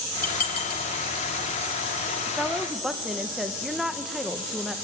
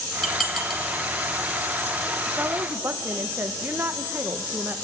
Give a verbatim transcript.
Fellow who butts in and says, "You're not entitled to